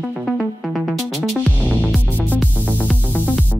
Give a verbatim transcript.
(no speech)